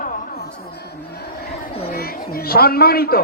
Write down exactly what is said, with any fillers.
সম্মানিত